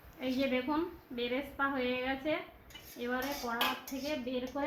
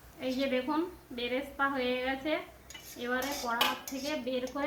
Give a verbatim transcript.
এই যে দেখুন বেরেস্তা হয়ে গেছে, এবারে কড়া থেকে বের করে